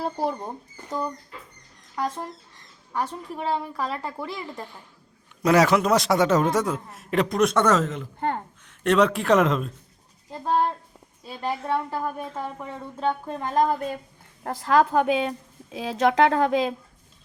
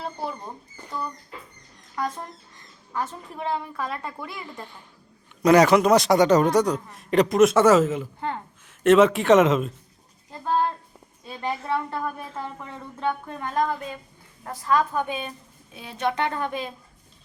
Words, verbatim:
করবো। তো আসুন আসুন কি করে আমি কালারটা করি একটু দেখাই। মানে এখন তোমার সাদাটা হলো তাই তো? এটা পুরো সাদা হয়ে গেল। হ্যাঁ, এবার কি কালার হবে? এবার এই ব্যাকগ্রাউন্ডটা হবে, তারপরে রুদ্রাক্ষের মালা হবে, সাপ হবে, জটার হবে,